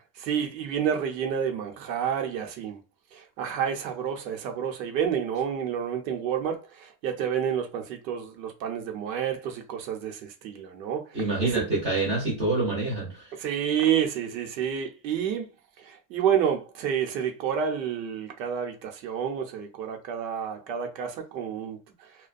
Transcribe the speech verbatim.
Sí, y viene rellena de manjar y así. Ajá, es sabrosa, es sabrosa. Y venden, ¿no? En- Normalmente en Walmart ya te venden los pancitos, los panes de muertos y cosas de ese estilo, ¿no? Sí, Imagínate, cadenas y todo lo manejan. sí, sí, sí, sí. Y, y bueno, se, se decora el- cada habitación o se decora cada, cada casa con un